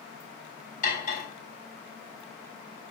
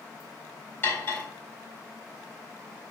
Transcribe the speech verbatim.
(no speech)